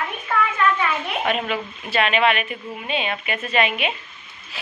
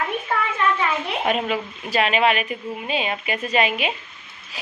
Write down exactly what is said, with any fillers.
कहाँ जाता है? और हम लोग जाने वाले थे घूमने, अब कैसे जाएंगे?